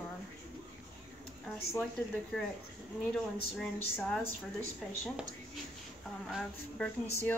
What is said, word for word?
I selected the correct needle and syringe size for this patient. Um, I've broken the seal